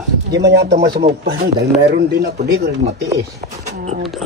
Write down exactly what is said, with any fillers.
Hindi man yata masama pa dahil mayroon din ako, di ko rin matiis.